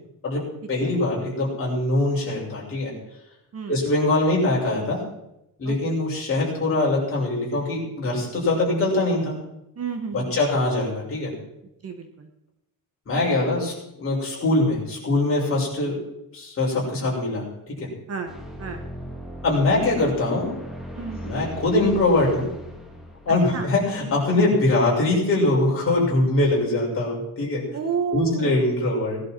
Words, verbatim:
और जब ठीक है। पहली बार एकदम अननोन शहर था, ठीक है? हुँ, वेस्ट बंगाल में ही पैक आया था, लेकिन ओके। वो शहर थोड़ा अलग था मेरे लिए क्योंकि घर से तो ज़्यादा निकलता नहीं था। हुँ, हुँ, हुँ। बच्चा कहाँ जाएगा, ठीक है? जी, बिल्कुल। मैं गया था स मैं स्कूल में, स्कूल में फर्स्ट स सबके साथ मिला, ठीक है? हाँ, हाँ। अब मैं क्या करता हूँ, हुँ। मैं खुद इंट्रोवर्ट हूँ और अच्छा। मैं अपने बिरादरी के लोगों को ढूँढने लग जाता हूँ, ठीक है? ओह! दूसरे इंट्रोवर्ट।